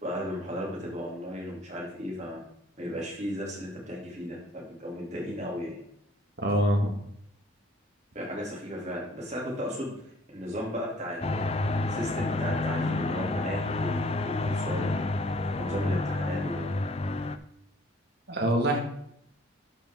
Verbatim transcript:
بقى المحاضرات بتبقى اونلاين ومش عارف ايه، فما يبقاش فيه نفس اللي انت بتحكي فيه ده، فبيبقوا متضايقين قوي يعني. اه. بقى حاجه سخيفه فعلا. بس انا كنت اقصد النظام بقى بتاع ال- السيستم بتاع التعليم، اللي هو المناهج وال- والكورسات ونظام الامتحانات. آه والله